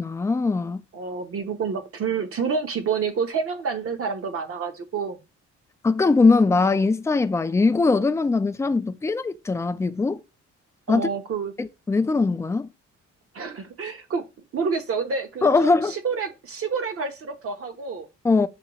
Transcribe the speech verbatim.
아. 어, 미국은 막 둘, 둘은 기본이고 세 명 낳는 사람도 많아가지고. 가끔 보면 막 인스타에 막 일곱, 여덟 명 낳는 사람들도 꽤나 있더라, 미국. 다들 어, 그, 왜, 왜 그러는 거야? 그, 모르겠어. 근데 그 또 시골에, 시골에 갈수록 더 하고, 어.